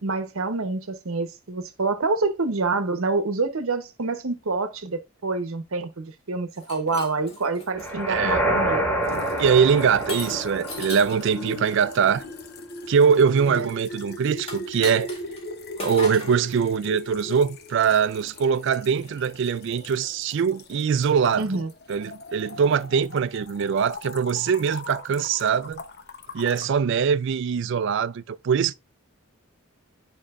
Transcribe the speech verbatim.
Mas realmente, assim, esse que você falou, até os Oito Odiados, né? Os Oito Odiados começa um plot depois de um tempo de filme, que você fala, uau, aí, aí parece que engata mesmo. E aí ele engata, isso, é. Ele leva um tempinho pra engatar. Que eu, eu vi um argumento de um crítico, que é o recurso que o diretor usou para nos colocar dentro daquele ambiente hostil e isolado. Uhum. Então ele, ele toma tempo naquele primeiro ato, que é para você mesmo ficar cansada, e é só neve e isolado. Então por isso